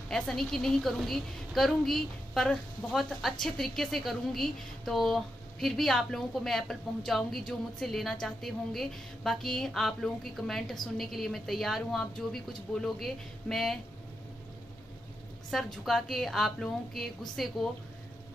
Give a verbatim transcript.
ऐसा नहीं कि नहीं करूँगी, करूँगी पर बहुत अच्छे तरीके से करूँगी। तो फिर भी आप लोगों को मैं एप्पल पहुंचाऊंगी जो मुझसे लेना चाहते होंगे। बाकी आप लोगों की कमेंट सुनने के लिए मैं तैयार हूं। आप जो भी कुछ बोलोगे मैं सर झुका के आप लोगों के गुस्से को